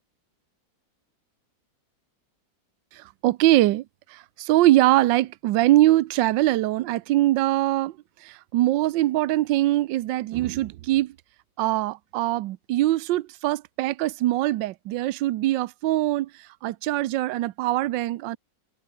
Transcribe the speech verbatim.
Okay, so yeah, like when you travel alone, I think the most important thing is that you should keep uh, uh you should first pack a small bag. There should be a phone, a charger, and a power bank,